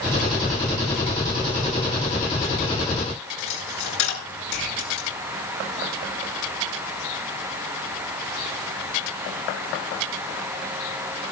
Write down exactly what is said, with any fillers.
(no speech)